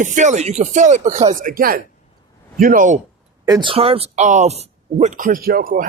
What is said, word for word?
can feel it. You can feel it because, again, you know, in terms of what Chris Jericho